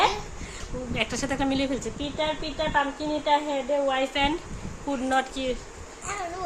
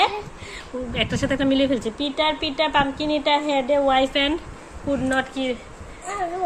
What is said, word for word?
একটার সাথে একটা মিলিয়ে ফেলছে। Peter Peter pumpkin eater head a wife and could not কি